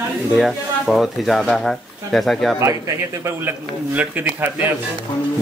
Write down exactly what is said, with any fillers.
भैया बहुत ही ज़्यादा है, जैसा कि आप लोग कहिए तो एक बार उलट उलट के दिखाते हैं आपको।